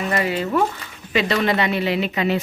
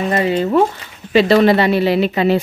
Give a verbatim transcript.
విధంగా లేవు, పెద్ద ఉన్న దానిలో ఎన్ని కనేసి